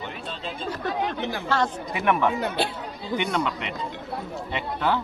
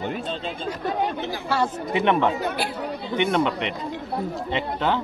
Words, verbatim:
তিন নাম্বার তিন number plate একটা